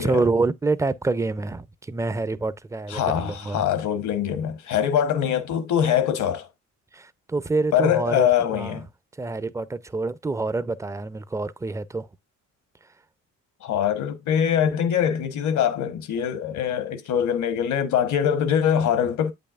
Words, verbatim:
So role play type का game है कि मैं हैरी पॉटर का हाँ एवेटर लूंगा। हाँ, रोल प्लेइंग गेम है। हैरी पॉटर नहीं है तू तू है कुछ और। तो फिर तू पर हॉरर, अ, वही है। हाँ चाहे हैरी पॉटर छोड़, तू हॉरर बता यार मेरे को, और कोई है तो। हॉरर पे आई थिंक यार इतनी चीजें काफी चाहिए एक्सप्लोर करने के लिए। बाकी अगर तुझे हॉरर पे